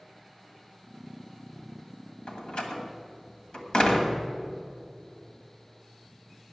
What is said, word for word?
(no speech)